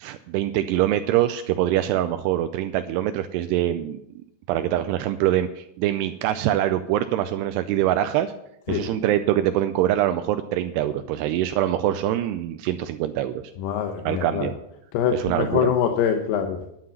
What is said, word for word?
veinte kilómetros, que podría ser a lo mejor, o treinta kilómetros, que es de, para que te hagas un ejemplo, de, de mi casa al aeropuerto, más o menos aquí de Barajas. Eso es un trayecto que te pueden cobrar a lo mejor treinta euros. Pues allí eso a lo mejor son ciento cincuenta euros. Madre al mía, cambio. Claro. Entonces, es una mejor locura. Un hotel, claro.